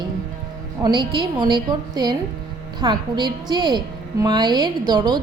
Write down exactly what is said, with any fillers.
অনেকেই মনে করতেন ঠাকুরের চেয়ে মায়ের দরদ